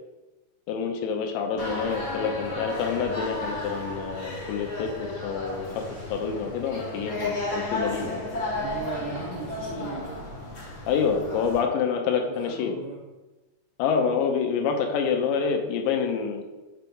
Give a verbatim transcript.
المنشدة يا باشا عرضنا مَيّة وكده كنا يعني كان عندنا الدنيا كانت ال كلية طِب وخ وخط التربية وكده ومحتاجين تنسيق مدينة. أيوه، ما هو بعت لنا تلات أناشيد. آه، ما هو بي بيبعت لك حاجة اللي هو إيه، يبين إن